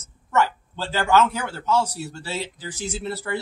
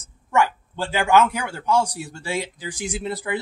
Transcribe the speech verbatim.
Right. But I don't care what their policy is, but they, they're seizing administrators.